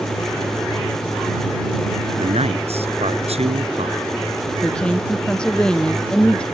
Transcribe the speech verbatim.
The nights are too hot. They came from Pennsylvania and